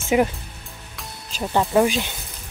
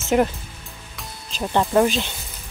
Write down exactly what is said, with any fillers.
Seru. Deixa eu voltar para hoje.